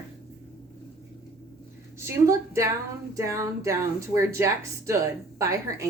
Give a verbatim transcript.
She looked down, down, down to where Jack stood by her ankle.